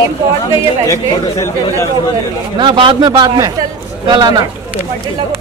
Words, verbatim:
पहुंच गई है ना, बाद में बाद में कल आना।